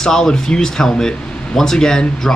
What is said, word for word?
solid fused helmet, once again, drop